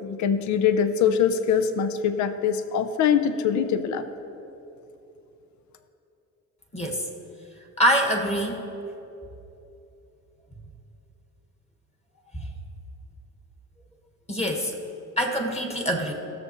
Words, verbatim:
He concluded that social skills must be practiced offline to truly develop. Yes, I agree. Yes, I completely agree.